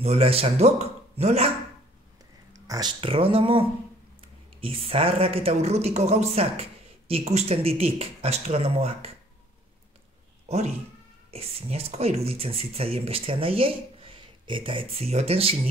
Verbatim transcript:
Nola esan duk? Nola? Astronomo. Izarrak eta urrutiko gauzak ikusten ditik astronomoak. Hori, ezinezkoa iruditzen zitzaien bestean nahiei, eta ez zioten